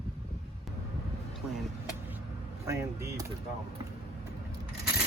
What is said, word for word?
Plan, plan D for Dominic.